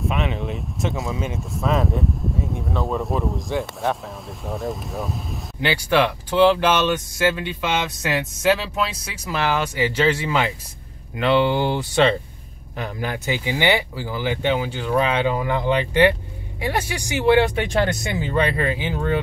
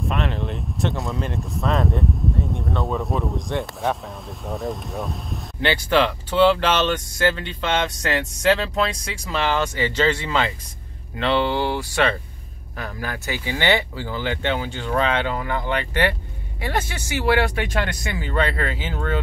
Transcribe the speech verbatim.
Finally, took them a minute to find it. I didn't even know where the order was at, but I found it, so there we go. Next up, twelve dollars and seventy-five cents, seven point six miles at Jersey Mike's. No, sir. I'm not taking that. We're going to let that one just ride on out like that. And let's just see what else they try to send me right here in real